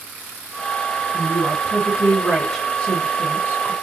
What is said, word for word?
You are perfectly right, said the prince.